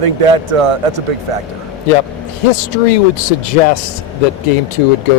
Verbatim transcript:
I think that uh, that's a big factor. Yep. History would suggest that game two would go